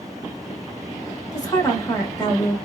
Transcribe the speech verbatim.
It's heart on heart that will